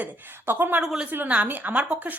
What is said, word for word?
তখন মারু বলেছিল না আমি আমার পক্ষে